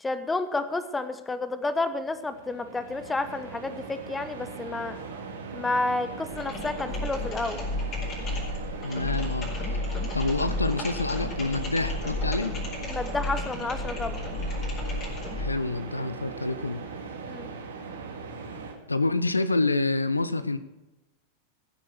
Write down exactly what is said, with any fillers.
شدهم كقصة مش كضرب الناس، ما, بت... ما بتعتمدش، عارفة ان الحاجات دي فيك يعني، بس ما ما القصة نفسها كانت حلوة في الاول. مداح عشرة من عشرة طبعا. طب انت شايفه اللي مصر هتنجح